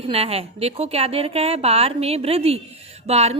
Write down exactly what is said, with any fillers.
लिखना है। देखो क्या दे रखा है, बार में वृद्धि, बार